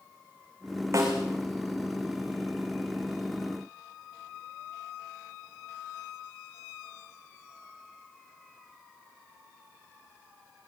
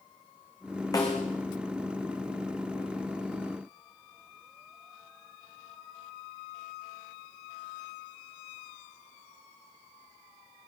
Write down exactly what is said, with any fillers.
(no speech)